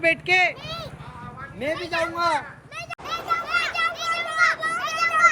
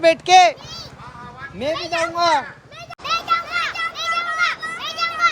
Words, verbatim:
बैठ के मैं भी जाऊंगा।